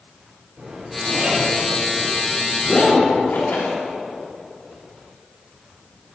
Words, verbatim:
(no speech)